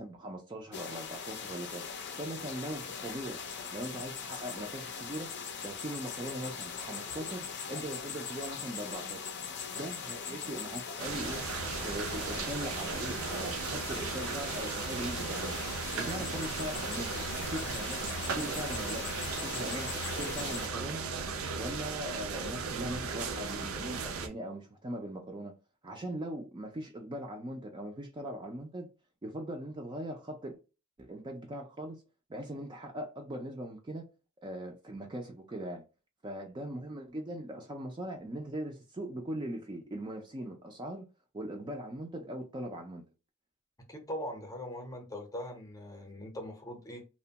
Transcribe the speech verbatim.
ب خمستاشر ولا أربعتاشر ولا كده، ده مثلا لو في الطبيعي لو انت عايز تحقق مكاسب كبيره لو كيلو المكرونه مثلا ب خمستاشر انت تقدر تبيعه مثلا ب أربعتاشر، ده هيفرق معاك قوي ايه القرشين اللي حواليك او خط القرشين بتاعك او الحاجات اللي انت بتعملها، وتعرف كل سعر كل كل سعر ولا كل سعر المكرونه ولا الناس كلها مش يعني او مش مهتمه بالمكرونه، عشان لو مفيش اقبال على المنتج او مفيش طلب على المنتج يفضل ان انت تغير خط الانتاج بتاعك خالص بحيث ان انت تحقق اكبر نسبه ممكنه آه، في المكاسب وكده يعني. فده مهم جدا لاصحاب المصانع ان انت تدرس السوق بكل اللي فيه المنافسين والاسعار والاقبال على المنتج او الطلب على المنتج. اكيد طبعا دي حاجه مهمه انت قلتها، ان ان انت المفروض ايه